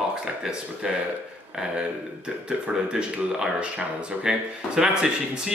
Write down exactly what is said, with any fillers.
box like this with the, uh, the, the for the digital Irish channels. Okay, so that's it. You can see